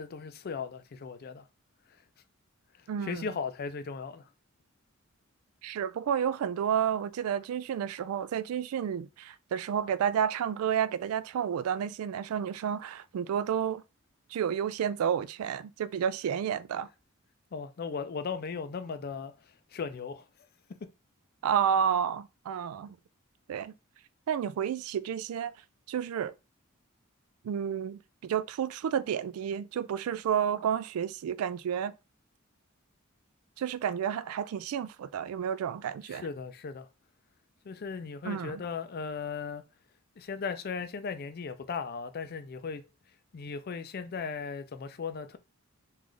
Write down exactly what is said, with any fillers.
都是次要的。其实我觉得，学习好才是最重要的。是，不过有很多，我记得军训的时候，在军训的时候给大家唱歌呀，给大家跳舞的那些男生女生，很多都具有优先择偶权，就比较显眼的。哦，那我我倒没有那么的社牛。哦，嗯，对。那你回忆起这些，就是嗯比较突出的点滴，就不是说光学习，感觉就是感觉还还挺幸福的，有没有这种感觉？是的，是的，就是你会觉嗯得，呃，现在虽然现在年纪也不大啊，但是你会，你会现在怎么说呢？特